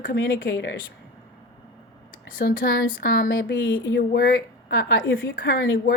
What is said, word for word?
communicators. Sometimes uh, maybe you work, uh, if you currently work